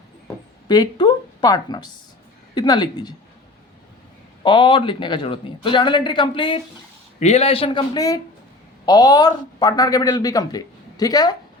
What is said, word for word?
Paid to partners, इतना लिख दीजिए और लिखने का जरूरत नहीं है। तो journal entry complete, realisation complete और पार्टनर कैपिटल भी कंप्लीट। ठीक है,